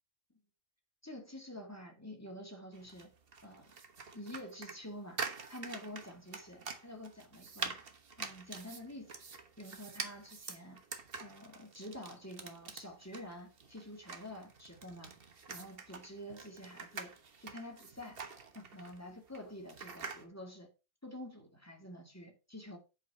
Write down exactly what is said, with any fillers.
这个机制的话，有有的时候就是呃一叶知秋嘛，他没有跟我讲这些，他就给我讲了一个嗯简单的例子，比如说他之前呃指导这个小学员踢足球的时候呢，然后组织这些孩子去参加比赛，那可能来自各地的这个，比如说是初中组的孩子呢去踢球，